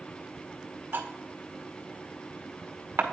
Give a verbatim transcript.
(no speech)